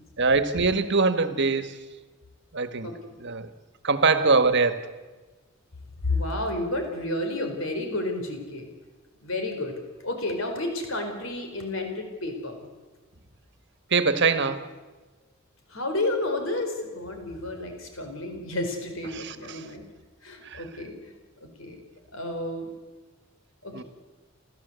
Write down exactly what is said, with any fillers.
Yeah, it's nearly two hundred days, I think, Okay. uh, compared to our Earth. Wow, you got really a very good in G K. Very good. Okay, now which country invented paper? Paper, China. How do you know this? God, we were like struggling yesterday, but never mind. Okay, okay. Uh, okay. Mm.